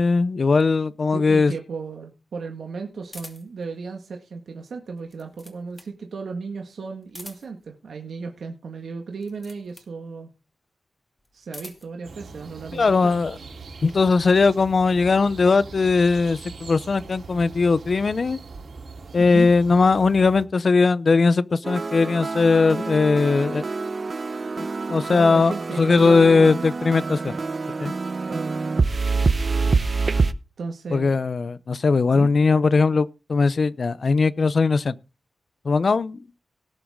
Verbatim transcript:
igual como y, y que que por, por el momento son deberían ser gente inocente, porque tampoco podemos decir que todos los niños son inocentes. Hay niños que han cometido crímenes y eso se ha visto varias veces a lo largo de la historia. claro, entonces sería como llegar a un debate de si que personas que han cometido crímenes, Ujú. eh, nomás únicamente serían, deberían ser personas que deberían ser, eh, eh, o sea, sujetos Ejecutados. de, de experimentación. ¿Cachai? Entonces, Porque, no sé, pues igual un niño, por ejemplo, tú me decís, ya, hay niños que no son inocentes. Supongamos